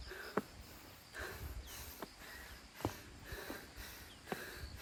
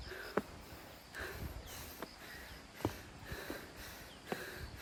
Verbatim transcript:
(no speech)